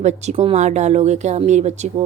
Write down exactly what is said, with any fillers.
बच्ची को मार डालोगे क्या, मेरी बच्ची को